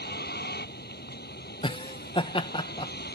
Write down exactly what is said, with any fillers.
(no speech)